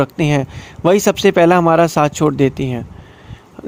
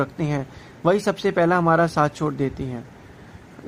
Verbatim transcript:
रखते हैं वही सबसे पहला हमारा साथ छोड़ देती हैं।